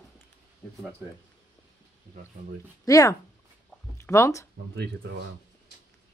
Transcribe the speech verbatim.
Ik doe maar twee. Ik was maar drie. Ja, want? Want drie zit er al aan.